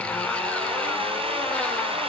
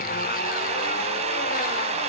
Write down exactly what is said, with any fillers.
(no speech)